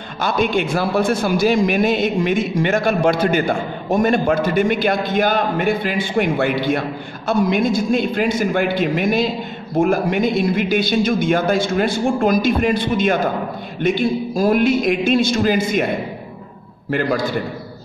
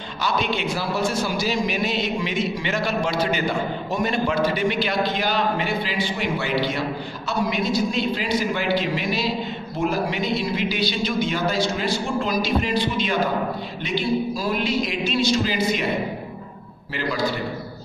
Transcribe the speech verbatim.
आप एक एग्जांपल से समझें, मैंने एक मेरी मेरा कल बर्थडे था और मैंने बर्थडे में क्या किया, मेरे फ्रेंड्स को इनवाइट किया। अब मैंने जितने फ्रेंड्स इनवाइट किए, मैंने बोला मैंने इनविटेशन जो दिया था स्टूडेंट्स वो ट्वेंटी फ्रेंड्स को दिया था, लेकिन ओनली एटीन स्टूडेंट्स ही आए मेरे बर्थडे में।